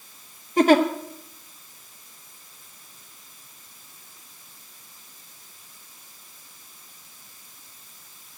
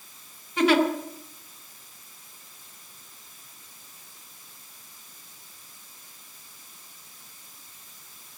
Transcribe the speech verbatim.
(no speech)